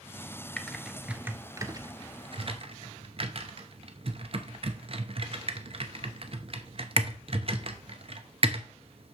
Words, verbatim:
(no speech)